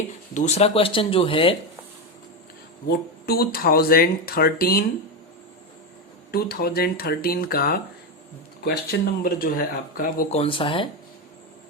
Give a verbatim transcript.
दूसरा क्वेश्चन जो है वो टू थाउजेंड थर्टीन का क्वेश्चन नंबर जो है आपका वो कौन सा है,